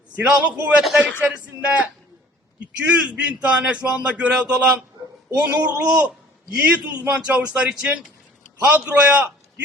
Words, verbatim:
Silahlı kuvvetler içerisinde iki yüz bin tane şu anda görevde olan onurlu yiğit uzman çavuşlar için kadroya